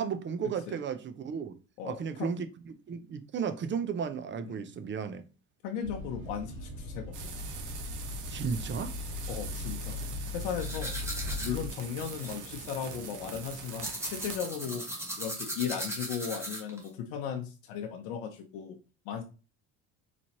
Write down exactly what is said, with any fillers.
한번 본 거 글쎄. 같아가지고 아 어, 그냥 그런 게 있구나 그 정도만 알고 있어. 미안해. 평균적으로 만 사십구 세가. 진짜? 어 진짜. 회사에서 물론 정년은 막 육십 살하고 막 말은 하지만 실질적으로 이렇게 일 안 주고 아니면 뭐 불편한 자리를 만들어가지고 만